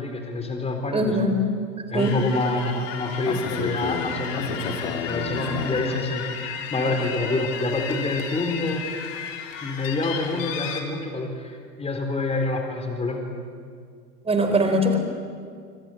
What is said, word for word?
Liga Centro Spagna mm-hmm. è un po' come una felice ma ora la partita del punto ya comune ya hace mucho calor y ya se puede ir a las casas sin problema. Bueno, pero mucho